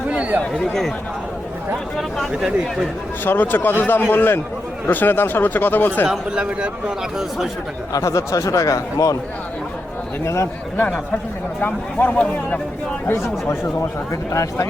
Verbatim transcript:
সর্বোচ্চ কত দাম বললেন? রসুনের দাম সর্বোচ্চ কত বলছেন? আট হাজার ছয়শো টাকা মন। না না